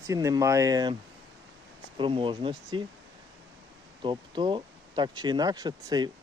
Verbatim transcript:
Немає спроможності, тобто так чи інакше цей